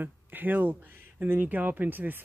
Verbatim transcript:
hill, and then you go up into this